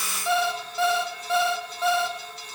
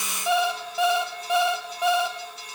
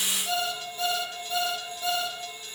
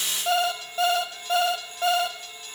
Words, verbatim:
(no speech)